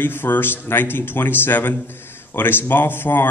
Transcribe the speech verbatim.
first, nineteen twenty-seven, on a small farm